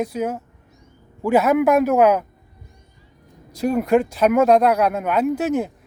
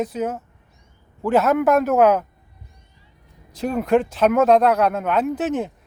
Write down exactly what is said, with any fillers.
했어요. 우리 한반도가 지금 그 잘못하다가는 완전히